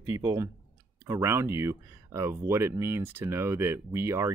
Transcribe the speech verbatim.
people around you of what it means to know that we are